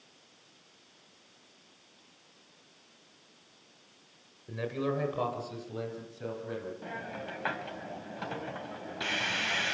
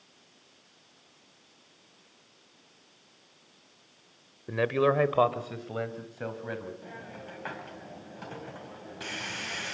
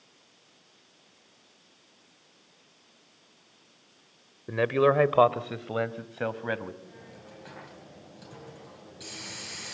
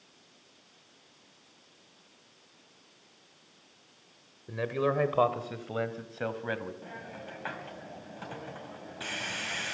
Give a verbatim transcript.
The nebular hypothesis lends itself readily.